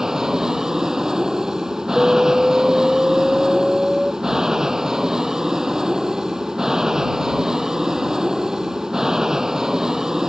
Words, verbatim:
(no speech)